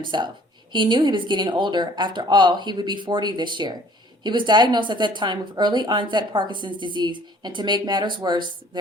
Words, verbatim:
himself. He knew he was getting older. After all, he would be forty this year. He was diagnosed at that time with early onset Parkinson's disease, and to make matters worse,